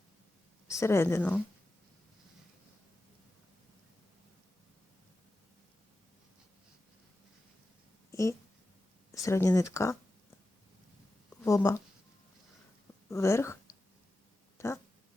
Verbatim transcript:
всередину. І середня нитка в оба, вверх та